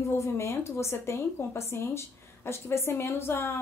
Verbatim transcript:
envolvimento você tem com o paciente, acho que vai ser menos a